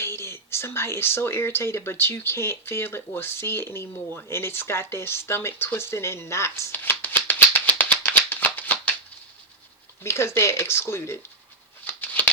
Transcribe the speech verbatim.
Somebody is so irritated, but you can't feel it or see it anymore. And it's got their stomach twisting in knots. Because they're excluded.